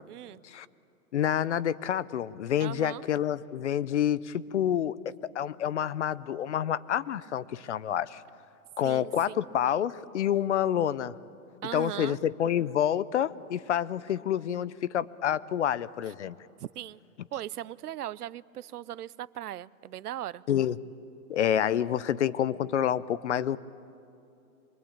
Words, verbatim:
Hum. Na na Decathlon vende Aham. aquelas vende tipo, é um é uma armadu uma arma armação que chama eu acho, com Sim, quatro sim. paus e uma lona. Então, ou seja, Aham. você põe em volta e faz um circulozinho onde fica a toalha, por exemplo. Sim. Pô, isso é muito legal, eu já vi pessoa usando isso na praia, é bem da hora. Sim. É, aí você tem como controlar um pouco mais o